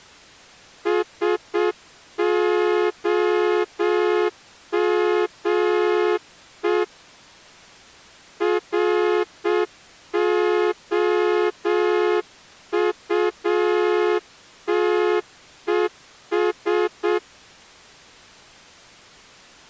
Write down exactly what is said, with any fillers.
(no speech)